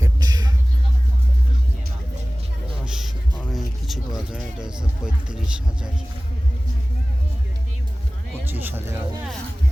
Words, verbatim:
অনেক কিছু পাওয়া যায়। এটা হচ্ছে পঁয়ত্রিশ হাজার, পঁচিশ হাজার।